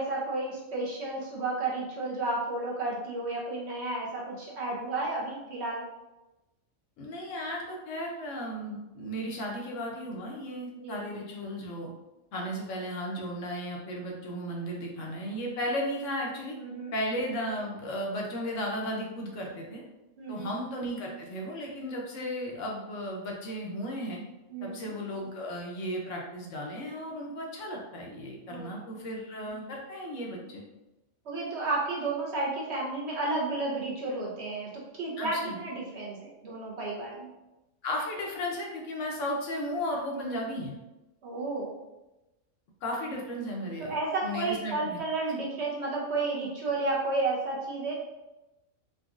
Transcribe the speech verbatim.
ऐसा कोई स्पेशल सुबह का रिचुअल जो आप फ़ॉलो करती हो या कोई नया ऐसा कुछ ऐड हुआ है अभी फ़िलहाल? नहीं यार, तो ख़ैर अम, मेरी शादी के बाद ही हुआ ये जी। सारे रिचुअल जो खाने से पहले हाथ जोड़ना है या फिर बच्चों को मंदिर दिखाना है, ये पहले नहीं था एक्चुअली। हुँ, हुँ। पहले द अ, बच्चों के दादा-दादी खुद करते थे, हुँ, तो हुँ। हम तो नहीं करते थे वो, लेकिन जब से अब बच्चे हुए हैं, हुँ, तब से हुँ। वो लोग अ, ये प्रैक्टिस डाले हैं और उनको अच्छा लगता है ये करना, तो ओके। फिर अ, करते हैं ये बच्चे। ओके, तो आपकी दोनों साइड की फैमिली में अलग-अलग रिचुअल होते हैं, तो कि क्या कितना एब्सोल्युटली। डिफ़रेंस है दोनों परिवार में? काफ़ी डिफ़रेंस है क्योंकि मैं साउथ से हूँ और वो पंजाबी हैं। ओह! काफ़ी डिफ़रेंस है मेरे तो ऐसा मेरे कोई साइड के कल्चरल रिचुअल्स। डिफ़रेंस मतलब कोई रिचुअल या कोई ऐसा चीज़ है?